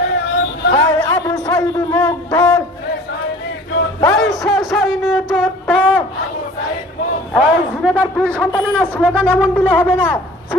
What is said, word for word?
আয় আবু সাইদ মুগ্ধ, এই শেষ হয়নি যুদ্ধ। এই জিনেদার পীর সন্তানেরা স্লোগান এমন দিলে হবে না।